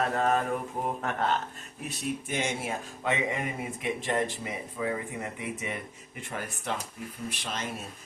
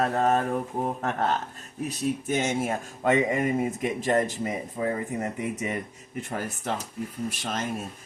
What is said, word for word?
You sheep Dania, all your enemies get judgment for everything that they did to try to stop you from shining.